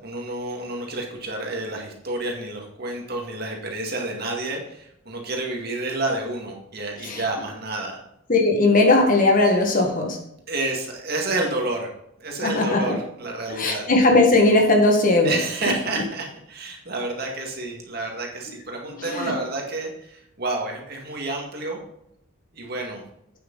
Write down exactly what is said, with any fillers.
Uno no, uno no quiere escuchar eh, las historias, ni los cuentos, ni las experiencias de nadie. Uno quiere vivir es la de uno y, y ya, más nada. Sí, y menos le abran los ojos. Es, ese es el dolor, ese es el dolor, la realidad. Déjame seguir estando ciego. La verdad que sí, la verdad que sí, pero es un tema, la verdad que, wow, es, es muy amplio y bueno,